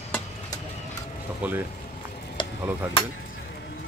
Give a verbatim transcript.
সকলে ভালো থাকবেন।